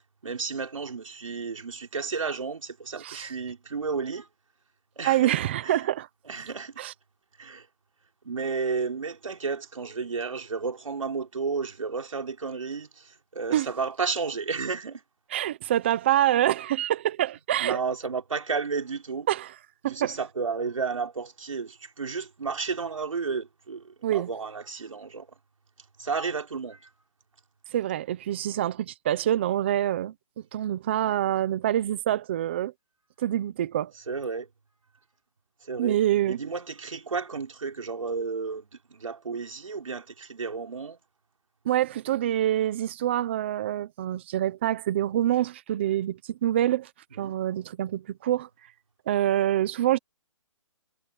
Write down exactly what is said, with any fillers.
Même si maintenant je me suis, je me suis cassé la jambe, c'est pour ça que je suis cloué au lit. Aïe. Mais, mais t'inquiète, quand je vais guérir, je vais reprendre ma moto, je vais refaire des conneries, euh, ça va pas changer. Ça t'a pas... euh, Non, ça m'a pas calmé du tout. Tu sais, ça peut arriver à n'importe qui. Tu peux juste marcher dans la rue et euh, Oui, avoir un accident, genre. Ça arrive à tout le monde. c'est vrai. Et puis si c'est un truc qui te passionne, en vrai, euh, autant ne pas, ne pas laisser ça te, te dégoûter, quoi. C'est vrai, c'est vrai. Mais Et euh, dis-moi, t'écris quoi comme truc? Genre euh, de, de la poésie ou bien t'écris des romans? ouais, plutôt des histoires, euh, enfin, je dirais pas que c'est des romans, c'est plutôt des, des petites nouvelles, genre euh, des trucs un peu plus courts. Euh, souvent,